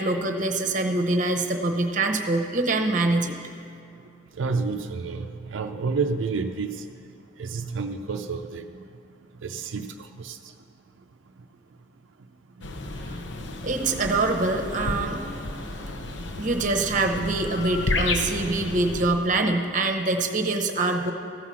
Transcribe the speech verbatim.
local places and utilize the public transport, you can manage it. That's good to know. I've always been a bit hesitant because of the perceived cost. It's adorable. Um, you just have to be a bit uh, C B with your planning, and the experience are both